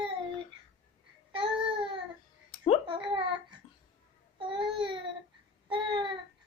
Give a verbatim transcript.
Whoop.